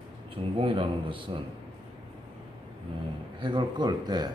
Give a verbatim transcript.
전공이라는 것은 어, 핵을 끌 때